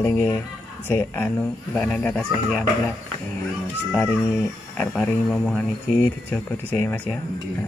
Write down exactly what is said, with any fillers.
Lagi saya anu Mbak Nanda tasih yang lah paringi arep paringi momongan iki dijogo dhisik Mas ya.